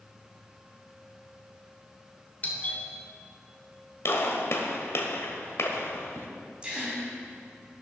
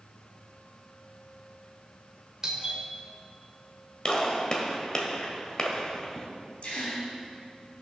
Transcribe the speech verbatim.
(no speech)